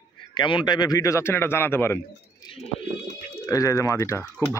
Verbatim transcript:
কেমন টাইপের ভিডিও যাচ্ছেন এটা জানাতে পারেন। এই যে এই যে মাদিটা খুব